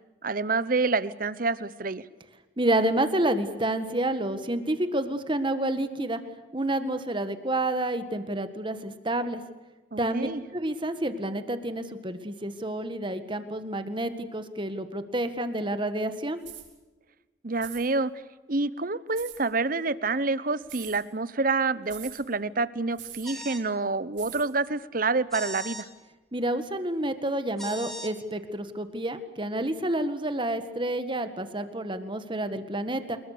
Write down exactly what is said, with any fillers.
además de la distancia a su estrella? Mira, además de la distancia, los científicos buscan agua líquida, una atmósfera adecuada y temperaturas estables. Ok. También revisan si el planeta tiene superficie sólida y campos magnéticos que lo protejan de la radiación. Ya veo. ¿Y cómo pueden saber desde tan lejos si la atmósfera de un exoplaneta tiene oxígeno u otros gases clave para la vida? Mira, usan un método llamado espectroscopía que analiza la luz de la estrella al pasar por la atmósfera del planeta.